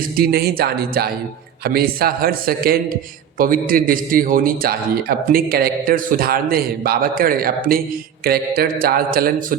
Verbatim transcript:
दृष्टि नहीं जानी चाहिए। हमेशा हर सेकेंड पवित्र दृष्टि होनी चाहिए। अपने कैरेक्टर सुधारने हैं, बाबा कह रहे हैं अपने कैरेक्टर चाल चलन